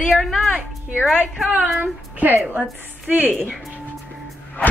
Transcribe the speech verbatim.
Ready or not, here I come. Okay, let's see.